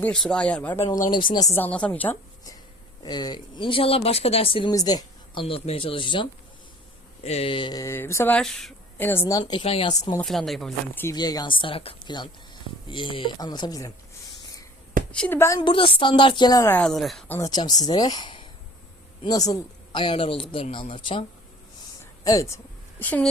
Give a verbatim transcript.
bir sürü ayar var. Ben onların hepsini size anlatamayacağım. Ee, İnşallah başka derslerimizde anlatmaya çalışacağım. Ee, bu sefer en azından ekran yansıtmalı falan da yapabilirim. T V'ye yansıtarak falan e, anlatabilirim. Şimdi ben burada standart genel ayarları anlatacağım sizlere. Nasıl ayarlar olduklarını anlatacağım. Evet. Şimdi